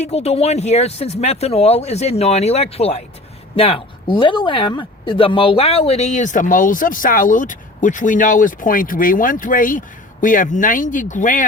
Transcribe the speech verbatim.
equal to one here since methanol is a non-electrolyte. Now, little m, the molality is the moles of solute, which we know is zero point three one three. We have ninety grams